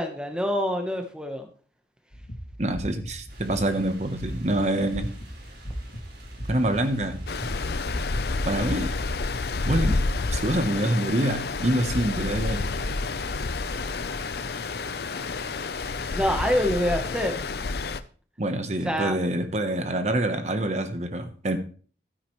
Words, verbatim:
No, no de fuego. No, sí, sí, te pasa con de fuego, sí. No, eh. Arma blanca. Para mí. Bueno, si vos acumulás en vida, inocente, la verdad. No, algo que voy a hacer. Bueno, sí, o sea, después de, después de a la larga algo le hace, pero. Eh,